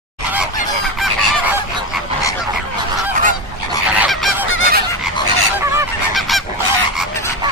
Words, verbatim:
(no speech)